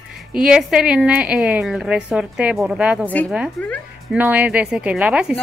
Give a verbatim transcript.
Y este viene el resorte bordado, ¿verdad? Sí. Uh-huh. No es de ese que lavas y no.